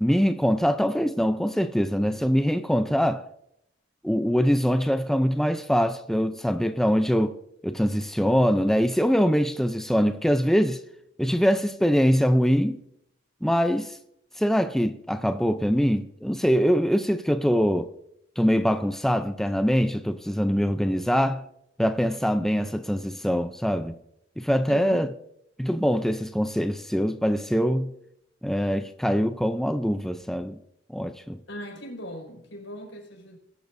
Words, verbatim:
Me reencontrar, talvez não, com certeza, né? Se eu me reencontrar, o, o horizonte vai ficar muito mais fácil para eu saber para onde eu, eu transiciono, né? E se eu realmente transiciono, porque às vezes eu tive essa experiência ruim, mas será que acabou para mim? Eu não sei, eu, eu sinto que eu tô, tô meio bagunçado internamente, eu tô precisando me organizar para pensar bem essa transição, sabe? E foi até muito bom ter esses conselhos seus, pareceu, é, que caiu como uma luva, sabe? Ótimo. Ah, que bom, que bom que eu te ajudei.